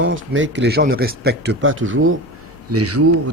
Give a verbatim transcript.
mais que les gens ne respectent pas toujours les jours